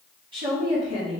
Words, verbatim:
Show me a penny.